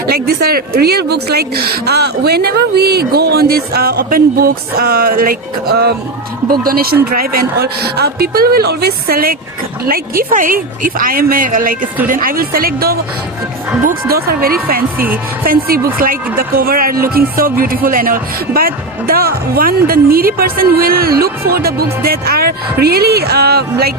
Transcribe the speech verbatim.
Like these are real books. Like uh, whenever we go on this uh, open books, uh, like um, book donation drive and all, uh, people will always select. Like if I if I am a, like a student, I will select the books. Those are very fancy, fancy books. Like the cover are looking so beautiful and all. But the one, the needy person will look for the books that are really uh, like